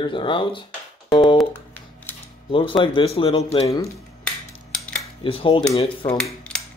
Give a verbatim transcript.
Here's are out. So looks like this little thing is holding it from